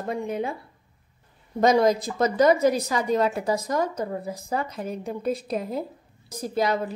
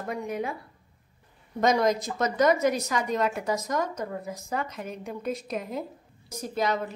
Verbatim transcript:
बनलेला बनवायची पद्धत जरी साधी वाटत असेल तर रस्सा खायला एकदम टेस्टी आहे। रेसिपी आवडली